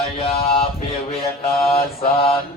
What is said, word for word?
ยาภิเวนัสสัน